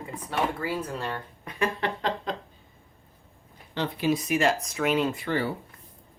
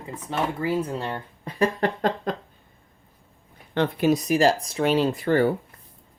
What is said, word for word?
I can smell the greens in there. I don't know if you can see that straining through.